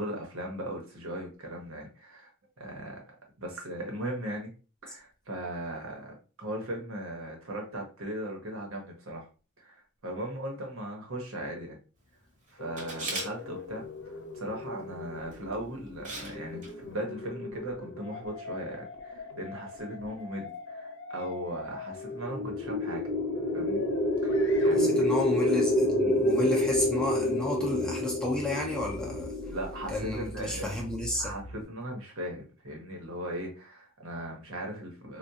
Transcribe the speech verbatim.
الافلام بقى والسي جي اي والكلام ده يعني. آه بس المهم يعني، فهو الفيلم آه، اتفرجت على التريلر وكده عجبني بصراحة. فالمهم قلت اما اخش عادي يعني. فدخلت وبتاع. بصراحة أنا في الأول آه، يعني في بداية الفيلم كده كنت محبط شوية يعني، لأن حسيت إن هو ممل، أو حسيت إن أنا مكنتش فاهم حاجة. فاهمني؟ حسيت ان هو ممل ممل في حس ان هو ان هو طول الاحداث طويله يعني، ولا لا، حسيت كان انت مش إن فاهمه لسه؟ حسيت إن أنا مش فاهم، فاهمني اللي هو إيه. أنا مش عارف الف...